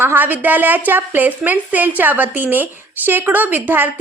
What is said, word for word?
महाविद्यालयाच्या प्लेसमेंट सेलच्या वतीने शेकडो विद्यार्थी